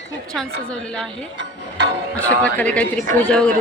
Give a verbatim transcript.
खूप छान सजवलेलं आहे. अशा प्रकारे काहीतरी पूजा वगैरे